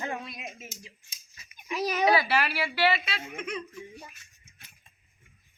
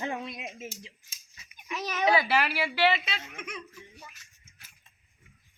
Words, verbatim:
hello હું બેસજો અહીંયા ડાણિયો દેખ